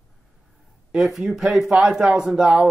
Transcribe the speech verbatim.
If you pay five thousand dollars